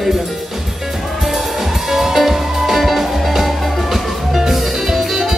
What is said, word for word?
Amen.